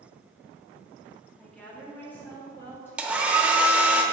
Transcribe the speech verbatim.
I gathered myself well together.